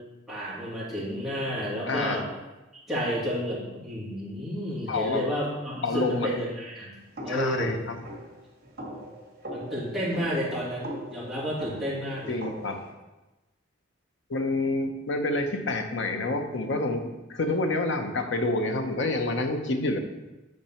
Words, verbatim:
ปากเนี่ยมาถึงหน้าแล้วก็อาใจจนแบบอื้อฮือเห็นเลยว่าความรู้สึกมันเป็นยังไงนะใช่ครับมันตื่นเต้นมากเลยตอนนั้นยอมรับว่าตื่นเต้นมากจริงครับมันมันเป็นอะไรที่แปลกใหม่นะว่าผมก็สงคือทุกวันนี้เวลาผมกลับไปดูเงี้ยครับผมก็ยังมานั่งคิดอยู่เลย